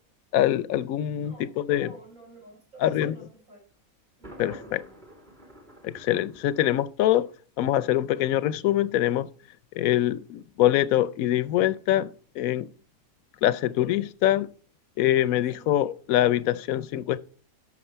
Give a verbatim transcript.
al algún tipo de No, no, no, esto es sin arriendo? Spotify. Perfecto, excelente. Entonces tenemos todo. Vamos a hacer un pequeño resumen. Tenemos el boleto ida y vuelta en clase turista. Eh, me dijo la habitación cinco